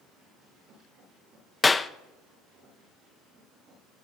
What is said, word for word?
(no speech)